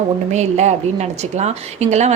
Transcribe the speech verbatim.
ஒன்றுமே இல்லை அப்படின்னு நினச்சிக்கலாம். இங்கெல்லாம்